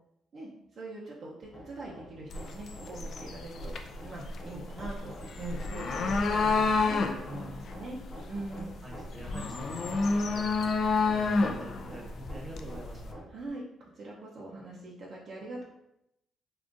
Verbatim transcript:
ね、そういうちょっとお手伝いできる人にね、こう見ていられると、まあ、いいのかなとは思いますね。はい、こちらこそお話しいただきありがとう。